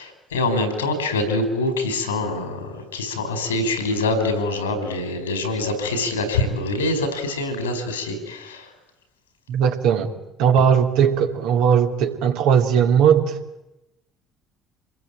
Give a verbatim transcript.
Et en même temps, tu as deux goûts qui sont, euh, qui sont assez utilisables et mangeables. Et les gens, ils apprécient la crème brûlée, ils apprécient une glace aussi. Exactement. Et on va rajouter, que- on va rajouter un troisième mode.